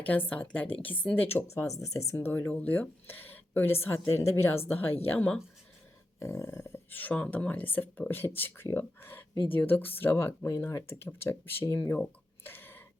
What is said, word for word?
erken saatlerde. İkisini de çok fazla sesim böyle oluyor. Öğle saatlerinde biraz daha iyi ama e, şu anda maalesef böyle çıkıyor. Videoda kusura bakmayın, artık yapacak bir şeyim yok.